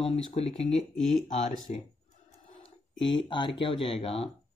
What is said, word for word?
तो हम इसको लिखेंगे ए आर से। ए आर क्या हो जाएगा,